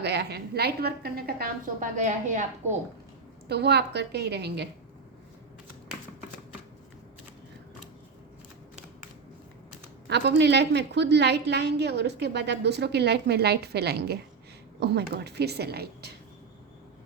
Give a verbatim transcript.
गया है, light work करने का काम सौंपा गया है आपको, तो वो आप करके ही रहेंगे। आप अपनी लाइफ में खुद लाइट लाएंगे और उसके बाद आप दूसरों की लाइफ में लाइट फैलाएंगे। ओह माय गॉड, फिर से लाइट।